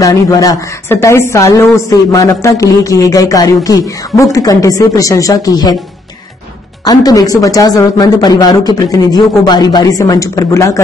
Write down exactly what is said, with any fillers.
रानी द्वारा सत्ताईस सालों से मानवता के लिए किए गए कार्यों की मुक्त कंठ से प्रशंसा की है। अंत में एक सौ पचास जरूरतमंद परिवारों के प्रतिनिधियों को बारी बारी से मंच पर बुलाकर